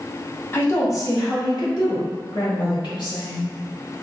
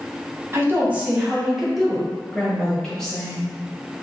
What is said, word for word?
"I don't see how you can do it," grandmother kept saying.